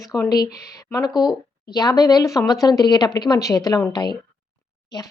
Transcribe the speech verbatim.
తీసుకోండి మనకు యాభై వేలు సంవత్సరం తిరిగేటప్పటికి మన చేతిలో ఉంటాయి. ఎఫ్